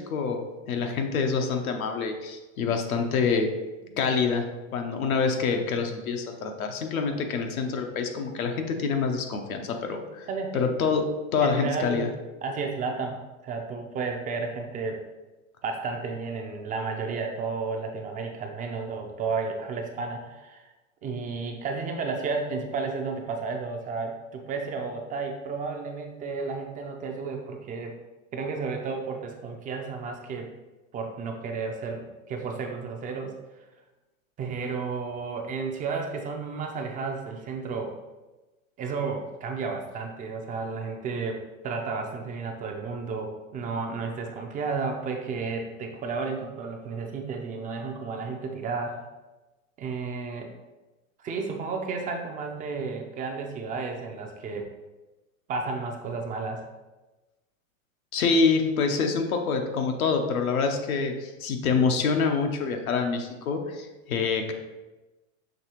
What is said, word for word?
Co- eh, la gente es bastante amable y bastante cálida cuando una vez que, que los empiezas a tratar. Simplemente que en el centro del país como que la gente tiene más desconfianza, pero, A ver, pero todo, toda en la gente es cálida. general, así es LATAM. O sea, tú puedes ver gente bastante bien en la mayoría de toda Latinoamérica, al menos, o toda el habla hispana. Y casi siempre en las ciudades principales es donde pasa eso. O sea, tú puedes ir a Bogotá y probablemente la gente no te ayude porque creo que sobre todo por desconfianza más que por no querer ser, que por ser groseros. Pero en ciudades que son más alejadas del centro, eso cambia bastante. O sea, la gente trata bastante bien a todo el mundo, no, no es desconfiada, puede que te colabore con todo lo que necesites y no dejan como a la gente tirada. Eh, sí, supongo que es algo más de grandes ciudades en las que pasan más cosas malas. Sí, pues es un poco de- como todo, pero la verdad es que si te emociona mucho viajar a México, eh,